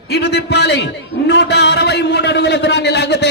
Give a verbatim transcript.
ఇది తిప్పాలి. నూట అరవై మూడు అడుగుల దూరాన్ని లాగితే